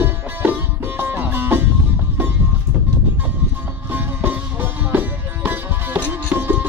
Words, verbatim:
(no speech)